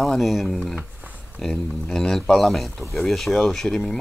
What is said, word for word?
Estaban en, en, en el Parlamento, que había llegado Jeremy